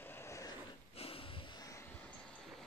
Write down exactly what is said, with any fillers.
(no speech)